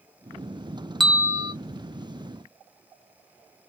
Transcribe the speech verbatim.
(no speech)